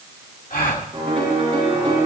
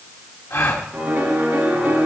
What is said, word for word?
(no speech)